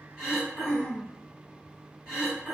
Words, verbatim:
(no speech)